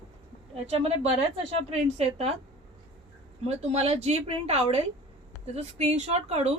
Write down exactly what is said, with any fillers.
याच्यामध्ये बऱ्याच अशा प्रिंट्स येतात, मग तुम्हाला जी प्रिंट आवडेल त्याचा स्क्रीनशॉट काढून